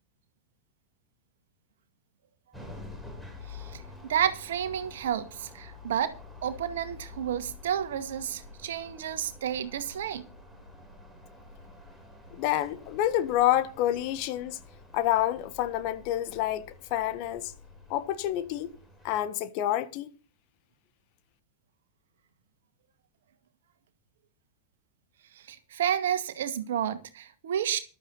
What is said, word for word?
That framing helps, but opponent will still resist changes they dislike. Then, will the broad coalitions around fundamentals like fairness, opportunity, and security? Fairness is broad. We sh-